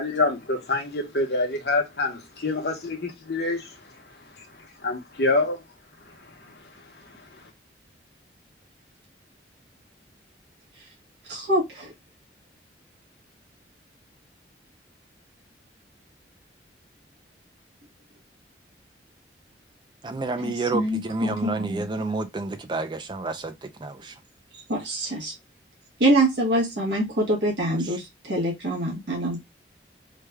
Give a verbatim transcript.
علیرام تفنگ پدری هست. هم کیه میخواستی بکشی زیرش؟ هم کیا؟ خب من میرم یه رو دیگه میام نانی، یه دونه مود بنده که برگشتم وسط دک نباشم. باشه یه لحظه وایسا من کدو بدم روز تلگرامم الان